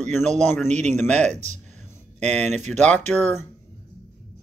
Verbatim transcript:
You're no longer needing the meds. And if your doctor